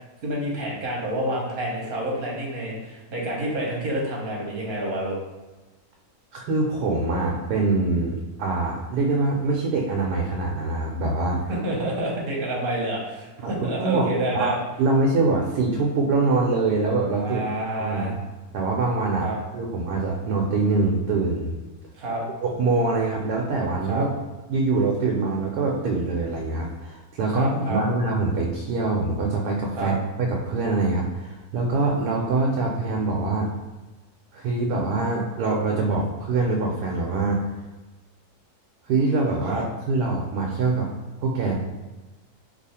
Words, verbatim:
คือมันมีแผนการแบบว่าวางแผน travel planning ในในการที่ไปท่องเที่ยวและทำงานแบบนี้ยังไงเหรอวะคือผมอ่ะเป็นอ่าเรียกได้ว่าไม่ใช่เด็กอนามัยขนาดนั้นนะครับแบบว่า เด็กอนามัยเลยเหรอ ต้ องโอบอกว่าเคได้ได้เราไม่ใช่ว่าสี่ทุ่มปุ๊บเรานอนเลยแล้วแบบเราอ่ตื่นทำงาานแต่ว่าบางวันอ่ะครับคือผมอาจจะนอนตีหนึ่งตื่นครับหกโมงอะไรครับแล้วแต่วันแล้วแบบครับอยู่ๆเราตื่นมาแล้วก็แบบตื่นเลยอะไรเงี้ยครับแล้วก็ครับครับว่าเวลาผมไปเที่ยวผมก็จะไปกับแฟนไปครับกับเพื่อนอะไรครับแล้วก็เราก็จะพยายามบอกว่าเฮ้ยแบบว่าเราเราจะบอกเพื่อนหรือบอกแฟนแบบว่า เฮ้ยเราแบบว่าครับคือเรามาเที่ยวกับพวกแก